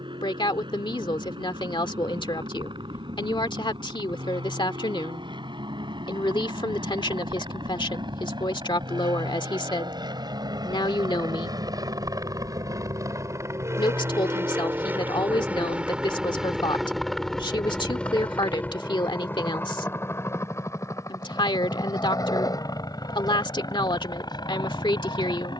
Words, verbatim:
break out with the measles if nothing else will interrupt you, and you are to have tea with her this afternoon." In relief from the tension of his confession, his voice dropped lower as he said, "Now you know me." Noakes told himself he had always known that this was her thought. She was too clear-hearted to feel anything else. "I'm tired, and the doctor—a last acknowledgement. I am afraid to hear you.